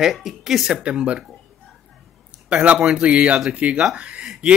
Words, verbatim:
है इक्कीस सितंबर को। पहला पॉइंट तो ये याद रखिएगा। ये